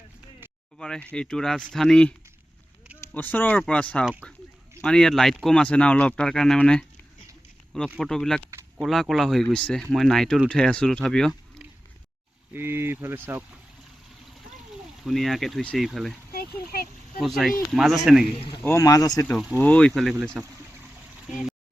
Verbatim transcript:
এইটো ৰাজধানী ওচৰৰ পৰা চাওক মানে ইয়াত লাইট কম আছে না অলপ তাৰ কাৰণে মানে অলপ ফটোবিলাক কলা কলা হৈ গৈছে মই নাইটত উঠাই আছোঁ তথাপিও এইফালে চাওক ধুনীয়াকৈ থৈছে এইফালে সজাই মাছ আছে নেকি অঁ মাছ আছেতো অঁ ইফালে ইফালে চাওক